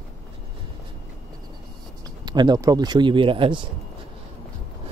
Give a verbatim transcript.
And I'll probably show you where it is.